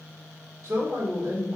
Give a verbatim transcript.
So I will end